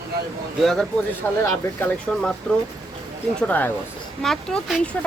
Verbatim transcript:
দুই হাজার পঁচিশ সালের আপডেট কালেকশন মাত্র তিনশো টাকা গজ, মাত্র তিনশো